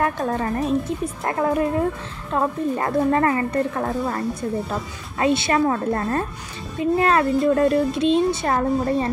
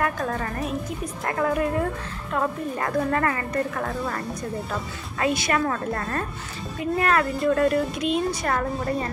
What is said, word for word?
കളറാണ്. എനിക്ക് പിസ്ത കളർ ഒരു ടോപ്പില്ല, അതുകൊണ്ടാണ് അങ്ങനത്തെ ഒരു കളർ വാങ്ങിച്ചത് കേട്ടോ. ഐഷ മോഡലാണ്. പിന്നെ അതിൻ്റെ കൂടെ ഒരു ഗ്രീൻ ഷാളും കൂടെ ഞാൻ